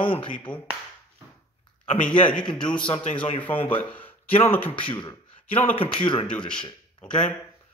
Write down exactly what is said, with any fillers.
phone, people. I mean, yeah, you can do some things on your phone, but get on the computer. Get on the computer and do this shit, okay?